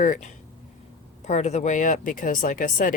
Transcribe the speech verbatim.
part of the way up because, like I said,